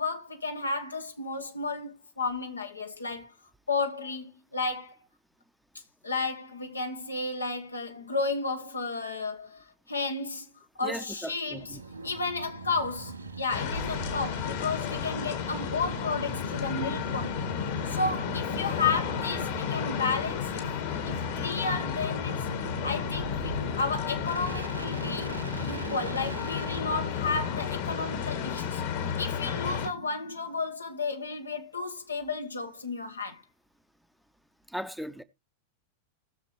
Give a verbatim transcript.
work we can have the small small farming ideas like pottery, like like we can say like uh, growing of uh, hens or Yes, yes, sheep, absolutely. even a cows. Yeah, it is a cow because we can get a more products through the milk only. So if you have this, we can balance. If three are there means I think we, our economic will be equal. Like we will not have the economical issues. If you lose a one job also, there will be two stable jobs in your hand. Absolutely.